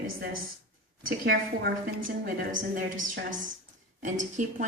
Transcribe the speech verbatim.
is this, to care for orphans and widows in their distress, and to keep one